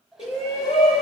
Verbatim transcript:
(no speech)